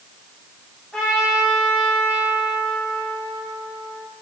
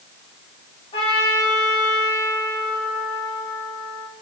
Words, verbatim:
(no speech)